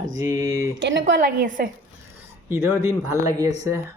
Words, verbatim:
আজি কেনেকুৱা লাগি আছে ঈদৰ দিন ভাল লাগি আছে